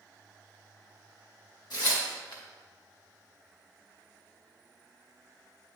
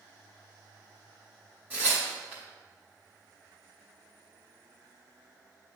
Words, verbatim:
(no speech)